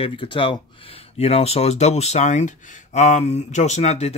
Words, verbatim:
if you could tell, you know, so it's double signed. Um, Joe Sinnott did